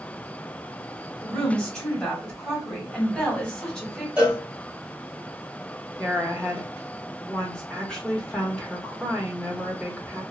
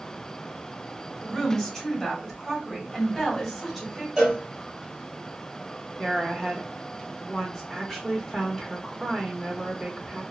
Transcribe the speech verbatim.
The room is strewn about with crockery, and Belle is such a victim. Kara had once actually found her crying over a big pack